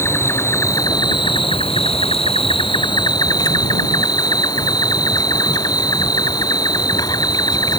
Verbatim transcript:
(no speech)